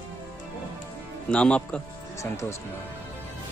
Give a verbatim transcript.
नाम आपका? संतोष कुमार।